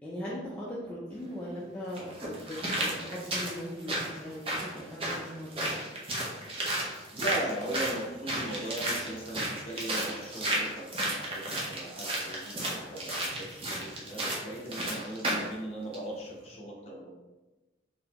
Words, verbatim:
يعني هل أنت حاطط روتين والّا أنت بتحدد لا، لا، هو المفروض الموضوع بس مثلًا بالنسبة لي أنا الشغل بقيت إن أنا لازم ما بين إن أنا ما باقعدش في الشغل أكتر من